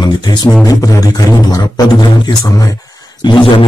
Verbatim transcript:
इसमें नए पदाधिकारियों द्वारा पद ग्रहण के समय ली जाने